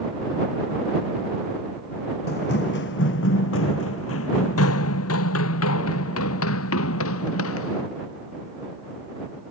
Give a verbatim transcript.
(no speech)